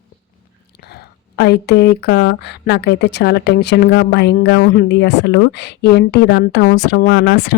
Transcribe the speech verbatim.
అయితే ఇక నాకైతే చాలా టెన్షన్గా భయంగా ఉంది. అసలు ఏంటి ఇదంతా అవసరమా, అనవసరం